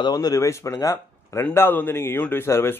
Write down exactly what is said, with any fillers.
அதை வந்து ரிவைஸ் பண்ணுங்க. ரெண்டாவது வந்து நீங்க யூனிட் வைஸா ரிவைஸ்